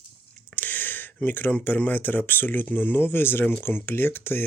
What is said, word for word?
Мікроамперметр абсолютно новий, з ремкомплекта.